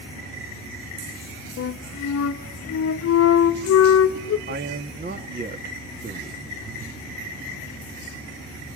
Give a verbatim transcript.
I am not yet busy.